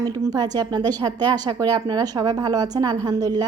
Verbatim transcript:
Tomato ভাজি আপনাদের সাথে। আশা করি আপনারা সবাই ভালো আছেন। আলহামদুলিল্লাহ